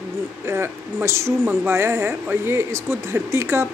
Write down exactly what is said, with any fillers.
mushroom मंगवाया है और ये इसको धरती का